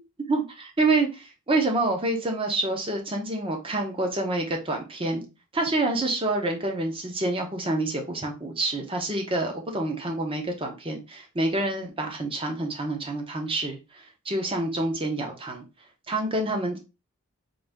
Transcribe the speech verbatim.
因为为什么我会这么说，是曾经我看过这么一个短片，它虽然是说人跟人之间要互相理解、互相扶持，它是一个我不懂你看过没一个短片，每个人把很长很长很长的汤匙，就向中间舀汤，汤跟他们